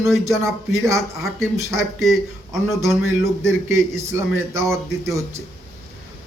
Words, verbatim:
জনাব ফিরহাদ হাকিম সাহেবকে অন্য ধর্মের লোকদেরকে ইসলামে দাওয়াত দিতে হচ্ছে।